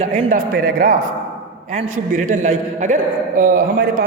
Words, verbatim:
the end of paragraph and should be written like, अगर uh, हमारे पास